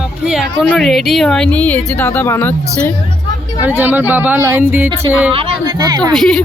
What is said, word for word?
Coffee এখনো ready হয়নি, এই যে দাদা বানাচ্ছে আর যে আমার বাবা লাইন দিয়েছে, কত ভিড়।